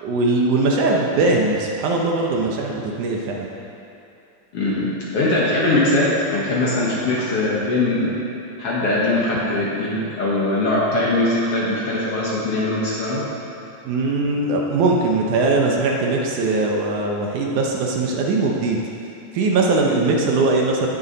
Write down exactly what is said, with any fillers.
وال والمشاعر بتبان، سبحان الله برضه المشاعر بتتنقل فعلًا. إمم. طب أنت بتحب الميكسات؟ يعني بتحب مثلًا تشوف ميكس بين حد قديم وحد جديد أو نوع type music type مختلفة خالص والاتنين يعملوا ميكس سوا؟ إمم، ممكن متهيأ لي أنا سمعت ميكس و وحيد بس، بس مش قديم وجديد. في مثلًا الميكس اللي هو إيه مثلًا